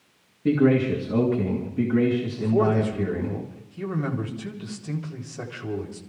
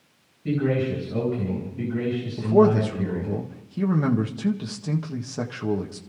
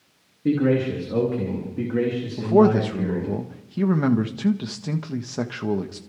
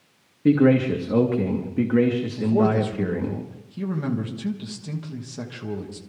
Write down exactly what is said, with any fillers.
Be gracious, O king, be gracious in Before thy this appearing. removal, he remembers two distinctly sexual experiences.